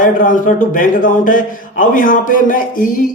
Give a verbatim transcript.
Transfer to bank account है। अब यहाँ पे मैं ई